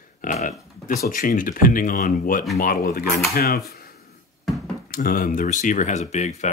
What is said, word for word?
Uh, this will change depending on what model of the gun you have. Um, the receiver has a big fat